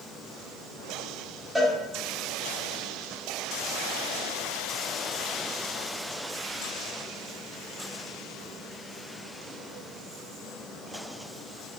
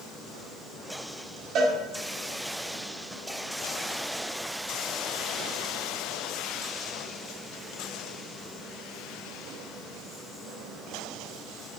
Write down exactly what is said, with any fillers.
(no speech)